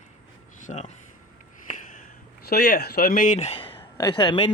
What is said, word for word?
So, so yeah, so I made, like I said, I made